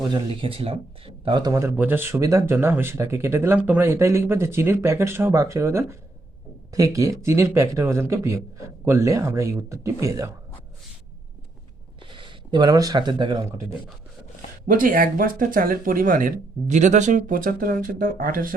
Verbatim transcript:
ওজন লিখেছিলাম, তাও তোমাদের বোঝার সুবিধার জন্য আমি সেটাকে কেটে দিলাম। তোমরা এটাই লিখবে যে চিনির প্যাকেট সহ বাক্সের ওজন থেকে চিনির প্যাকেটের ওজনকে বিয়োগ করলে আমরা এই উত্তরটি পেয়ে যাব। এবার আমরা সাতের দাগের অঙ্কটি দেখব। বলছি এক বস্তা চালের পরিমাণের জিরো দশমিক পঁচাত্তর অংশের দাম আঠারোশো